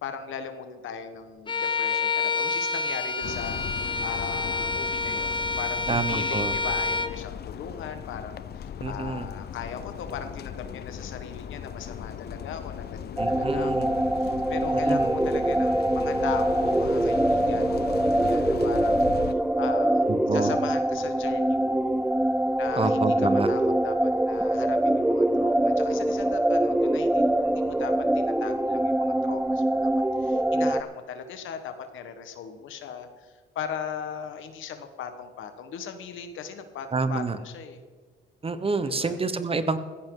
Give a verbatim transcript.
parang lalamunin tayo ng depression talaga, which is nangyari dun sa ah, movie na yun. Parang yung Tama po. feeling, di ba, ayaw niya siyang tulungan, parang Mm. ah, kaya ko to, parang tinanggap niya na sa sarili niya na masama talaga ako, na ganito talaga ako. Mm. Pero kailangan mo talaga ng mga tao, mga kaibigan, kaibigan na parang ah, Opo. sasamahan ka sa journey mo na Opo, hindi ka tama. matakot dapat na harapin yung mga trauma. Tsaka isa din sa napanood ko na hindi, hindi mo dapat tinatago lang yung mga traumas mo. Dapat hinaharap mo talaga siya, dapat nire-resolve mo siya para hindi siya magpatong-patong. Doon sa villain kasi Tama. nagpatong-patong siya eh. Mm, Di ba? same din sa mga ibang